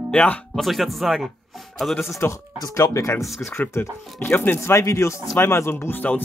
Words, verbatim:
Ja, was soll ich dazu sagen? Also das ist doch, das glaubt mir keiner, das ist gescriptet. Ich öffne in zwei Videos zweimal so einen Booster und